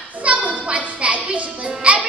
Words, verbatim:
Someone's once said we should live every